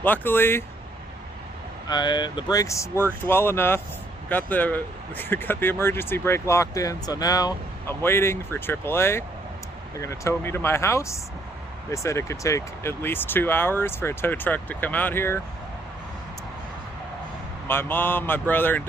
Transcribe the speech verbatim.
luckily, I, the brakes worked well enough. Got the got the emergency brake locked in, so now I'm waiting for triple A. They're gonna tow me to my house. They said it could take at least two hours for a tow truck to come out here. My mom, my brother, and